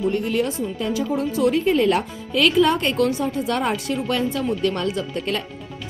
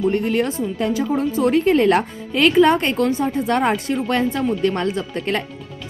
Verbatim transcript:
कबुली दिली असून त्यांच्याकडून चोरी केलेला एक लाख एकोणसाठ हजार आठशे रुपयांचा मुद्देमाल जप्त केलाय।